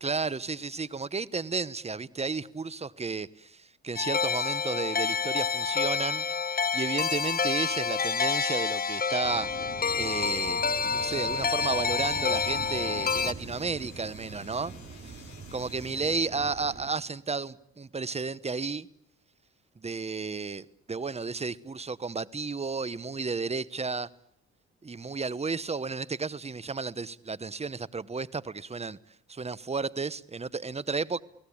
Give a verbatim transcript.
Claro, sí, sí, sí, como que hay tendencias, ¿viste? Hay discursos que, que en ciertos momentos de, de la historia funcionan y evidentemente esa es la tendencia de lo que está, eh, no sé, de alguna forma valorando la gente en Latinoamérica al menos, ¿no? Como que Milei ha, ha, ha sentado un, un precedente ahí de, de, bueno, de ese discurso combativo y muy de derecha y muy al hueso. Bueno, en este caso sí me llaman la, la atención esas propuestas porque suenan, suenan fuertes. En otra, en otra época,